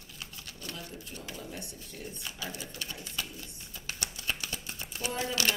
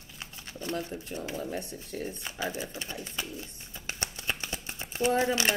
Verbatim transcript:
For the month of June, what messages are there for Pisces? For the month